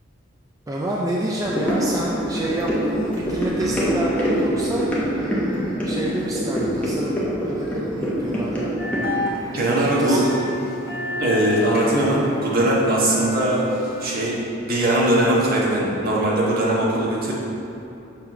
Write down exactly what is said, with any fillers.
Ömer ne diyeceğim ya? Sen şey yaptın, bitirme testini verdin yoksa şeyde mi isterdin? Nasıl yapıyorlar? Kenan Arabası'nın e, anlatıyorum. Bu dönem aslında şey bir yarım dönemim kaydı. Normalde bu dönem okulu bitirdim.